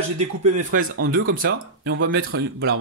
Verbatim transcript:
J'ai découpé mes fraises en deux comme ça. Et on va mettre, voilà,